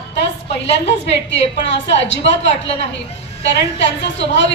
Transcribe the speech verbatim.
आताच पहिल्यांदाच भेटतेय, पण असं अजिबात वाटलं नाही, कारण त्यांचा स्वभाव